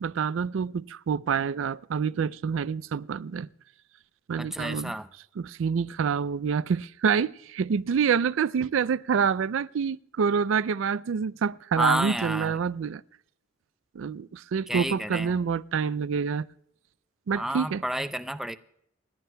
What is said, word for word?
बताना तो कुछ हो पाएगा। अभी तो एक्सटर्नल हायरिंग सब बंद है। मैंने अच्छा कहा ऐसा। तो सीन ही खराब हो गया क्योंकि भाई इटली हम लोग का सीन तो ऐसे खराब है ना कि कोरोना के बाद से सब खराब हाँ ही चल रहा है, यार, बहुत बुरा। अब उससे क्या कोप ही अप करने करें। में बहुत टाइम लगेगा, बट ठीक हाँ है। पढ़ाई करना पड़ेगा।